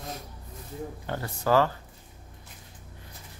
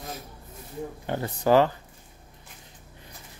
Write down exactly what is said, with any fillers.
Olha só.